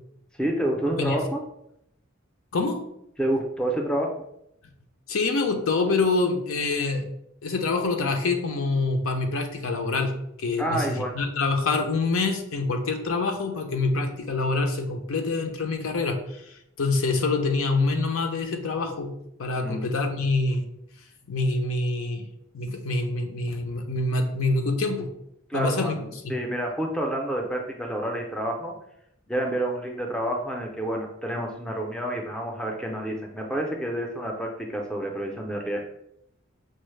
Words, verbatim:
¿Sí? ¿Te gustó su En es- trabajo? ¿Cómo? ¿Te gustó ese trabajo? Sí, me gustó, pero eh, ese trabajo lo trabajé como para mi práctica laboral, que Ah, necesitaba igual. trabajar un mes en cualquier trabajo para que mi práctica laboral se complete dentro de mi carrera. Entonces solo tenía un mes nomás de ese trabajo para Mm, completar mi, mi, mi, mi, mi, mi, mi, mi- mi- mi- mi tiempo, para claro, pasar mi bueno, curso. sí, mira, justo hablando de prácticas laborales y trabajo, ya me enviaron un link de trabajo en el que, bueno, tenemos una reunión y pues vamos a ver qué nos dicen. Me parece que debe ser una práctica sobre prevención de riesgo.